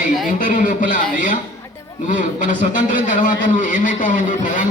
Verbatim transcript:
interview లోపల అయ్యా నువ్వు మన స్వతంత్రం తర్వాత నువ్వు ఏమైతావని ప్రధాన